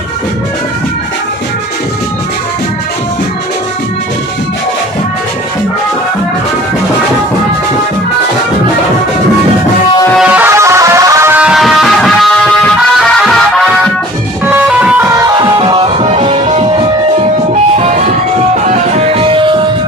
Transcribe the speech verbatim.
(no speech)